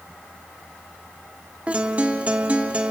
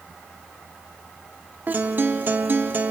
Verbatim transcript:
(no speech)